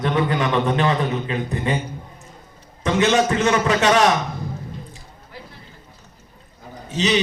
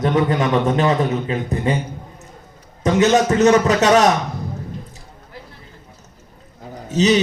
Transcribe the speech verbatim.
ಜನರಿಗೆ ನಾನು ಧನ್ಯವಾದಗಳು ಕೇಳ್ತೀನಿ. ತಮಗೆಲ್ಲ ತಿಳಿದಿರೋ ಪ್ರಕಾರ ಈ